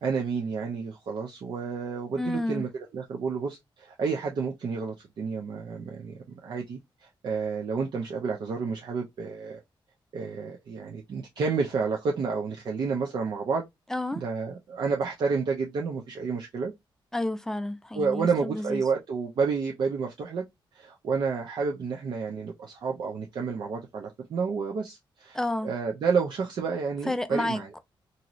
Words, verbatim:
أنا مين يعني وخلاص و وبادّي له إمم. كلمة كده في الآخر باقول له: "بُص، أي حد ممكن يغلط في الدنيا ما ما يعني عادي، آآ لو أنت مش قابل اعتذاري ومش حابب آآ يعني نكمّل في علاقتنا أو نخلّينا مثلًا مع بعض، آه. ده أنا باحترم ده جدًا وما فيش أي مشكلة." أيوه فعلًا، و يعني وأنا أسلوب موجود في أي لذيذ. وقت وبابي بابي مفتوح لك، وأنا حابب إن إحنا يعني نبقى أصحاب أو نكمّل مع بعض في علاقتنا وبس. آه. آآ ده لو شخص بقى يعني فارق فارق معاك. معاك.